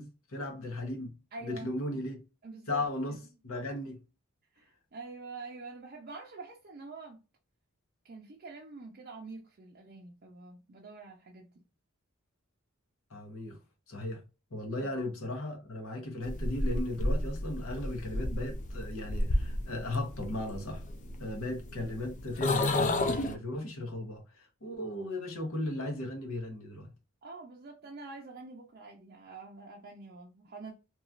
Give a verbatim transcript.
فين عبد الحليم؟ ايوه بتلوموني ليه؟ ساعة بالظبط كده. ونص بغني. ايوه ايوه انا بحب، معرفش، بحس ان هو كان في كلام كده عميق في الاغاني، فبدور على الحاجات دي. عميق صحيح. والله يعني بصراحة أنا معاكي في الحتة دي، لأن دلوقتي أصلا أغلب الكلمات بقت آه، يعني آه، هابطة بمعنى صح. بقت كلمات فيها رقابة ومش عارف إيه، ومفيش رقابة. ويا باشا وكل اللي عايز يغني بيغني دلوقتي. اه بالظبط، انا عايزه اغني بكره عادي، اغني والله.